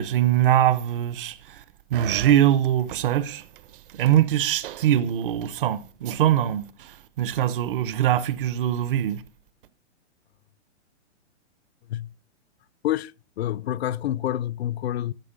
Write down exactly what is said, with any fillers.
em naves, no gelo, percebes? É muito este estilo o som. O som não. Neste caso, os gráficos do, do vídeo. Pois, por acaso concordo, concordo